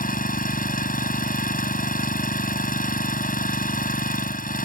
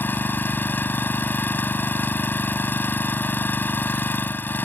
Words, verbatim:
(no speech)